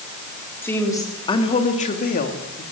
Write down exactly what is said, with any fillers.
Seems unholy travail.